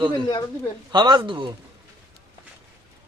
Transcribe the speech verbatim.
হ্যাঁ মাছ দেবো।